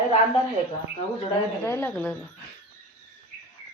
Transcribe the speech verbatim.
अंधार आहे का उजडायला लागलं.